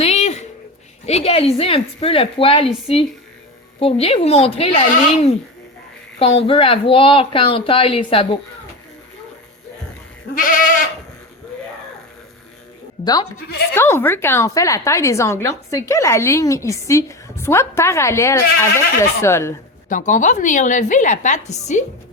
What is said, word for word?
Égaliser un petit peu le poil ici pour bien vous montrer la ligne qu'on veut avoir quand on taille les sabots. Donc, ce qu'on veut quand on fait la taille des onglons, c'est que la ligne ici soit parallèle avec le sol. Donc, on va venir lever la patte ici.